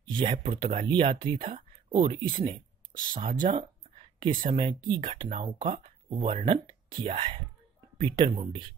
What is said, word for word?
यह पुर्तगाली यात्री था और इसने शाहजहां के समय की घटनाओं का वर्णन किया है। पीटर मुंडी।